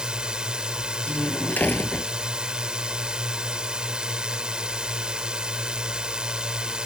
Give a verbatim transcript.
(no speech)